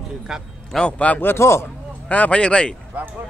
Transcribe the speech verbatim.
คือครับเอาฝากเบอร์โทรห้าพันอย่างไร